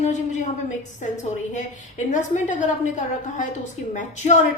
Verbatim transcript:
Energy मुझे यहाँ पे मेक सेंस हो रही है। इन्वेस्टमेंट अगर आपने कर रखा है तो उसकी मैच्योरिटी